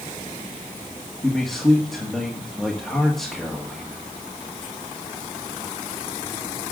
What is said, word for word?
You may sleep tonight with light hearts, Caroline.